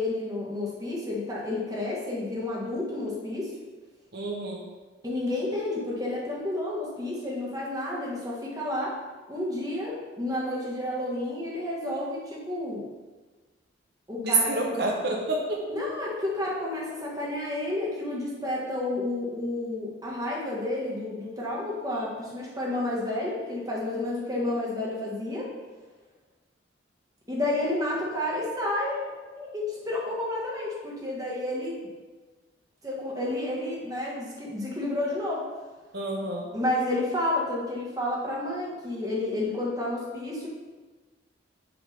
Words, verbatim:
ele no, no hospício, ele, tá, ele cresce, ele vira um adulto no hospício. Uhum. E ninguém entende, porque ele é tranquilão no hospício, ele não faz nada, ele só fica lá. Um dia, na noite de Halloween, ele resolve, tipo... O cara... O cara. Não, é que o cara começa a sacanear ele, aquilo desperta o, o, a raiva dele, do, do trauma, com a, principalmente com a irmã mais velha, porque ele faz mais ou menos o que a irmã mais velha fazia. E daí ele mata o cara e sai e despirocou completamente, porque daí ele, ele, ele né, desequilibrou de novo. Uhum. Mas ele fala, tanto que ele fala pra mãe, que ele, ele quando tá no hospício,